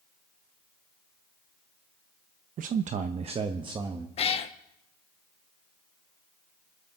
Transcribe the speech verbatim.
For some time they sat in silence.